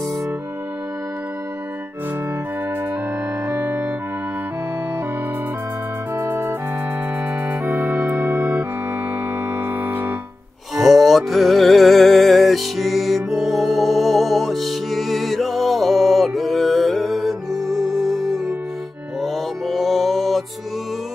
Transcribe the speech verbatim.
하테시 모시라레누 아마츠